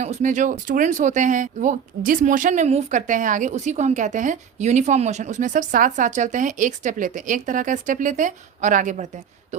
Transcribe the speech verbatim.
उसमें जो स्टूडेंट्स होते हैं वो जिस मोशन में मूव करते हैं आगे, उसी को हम कहते हैं यूनिफॉर्म मोशन। उसमें सब साथ साथ चलते हैं, एक स्टेप लेते हैं, एक तरह का स्टेप लेते हैं और आगे बढ़ते हैं। तो